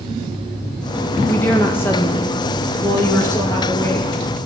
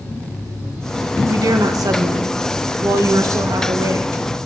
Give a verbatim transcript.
Video not suddenly, while you are still half awake.